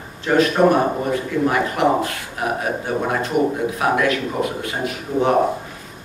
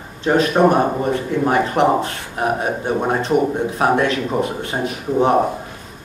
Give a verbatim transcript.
Joe Stomach was in my class uh, at the, when I taught the foundation course at the Central School of Art.